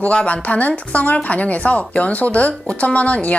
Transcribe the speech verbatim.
부가 많다는 특성을 반영해서 연소득 오천만 원 이하